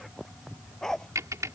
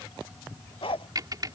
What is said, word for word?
(no speech)